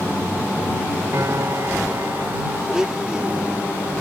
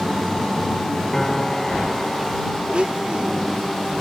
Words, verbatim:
(no speech)